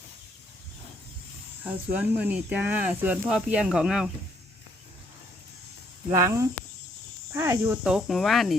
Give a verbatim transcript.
เอาสวนมือนี่จ้าสวนพ่อเพียรของเราหลังพายุตกเมื่อวานนี่